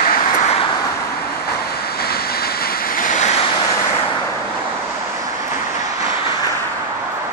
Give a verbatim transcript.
(no speech)